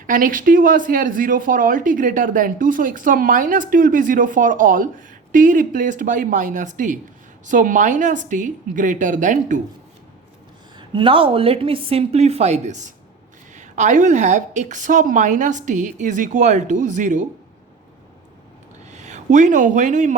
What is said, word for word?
and xt was here zero for all t greater than two. So x of minus t will be zero for all t replaced by minus t. So minus t greater than two. Now let me simplify this. I will have x of minus t is equal to zero. We know when we